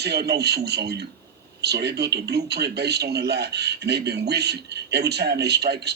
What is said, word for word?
tell no truth on you. So they built a blueprint based on a lie, and they've been with it. Every time they strike